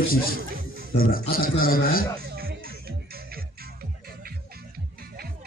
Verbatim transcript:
Dobra, atak na Romę.